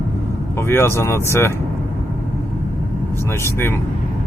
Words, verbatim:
пов'язано це значним